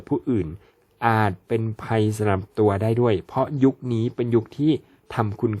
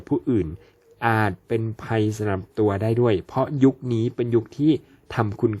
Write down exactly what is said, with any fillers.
ผู้อื่นอาจเป็นภัยสำหรับตัวได้ด้วยเพราะยุคนี้เป็นยุคที่ทำคุณ